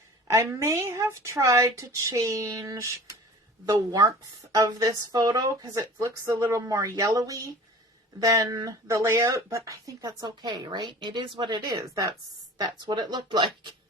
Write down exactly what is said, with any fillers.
I may have tried to change the warmth of this photo because it looks a little more yellowy than the layout, but I think that's okay, right? It is what it is. That's that's what it looked like.